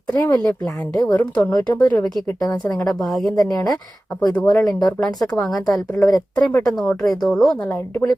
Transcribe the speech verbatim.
ഇത്രയും വലിയ പ്ലാന്റ് വെറും തൊണ്ണൂറ്റൊമ്പത് രൂപയ്ക്ക് കിട്ടുകയെന്ന് വെച്ചാൽ നിങ്ങളുടെ ഭാഗ്യം തന്നെയാണ്. അപ്പോൾ ഇതുപോലെയുള്ള ഇൻഡോർ പ്ലാന്റ്സ് ഒക്കെ വാങ്ങാൻ താല്പര്യമുള്ളവർ എത്രയും പെട്ടെന്ന് ഓർഡർ ചെയ്തോളൂ. നല്ല അടിപൊളി